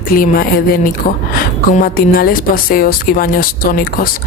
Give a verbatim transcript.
clima edénico, con matinales paseos y baños tónicos,